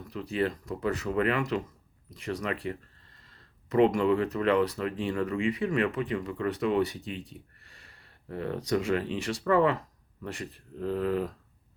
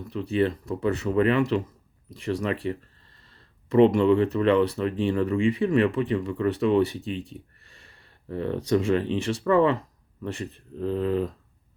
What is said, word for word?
Тут є по першому варіанту, що знаки пробно виготовлялись на одній і на другій фірмі, а потім використовувалися і ті, і ті. Це вже інша справа. Значить,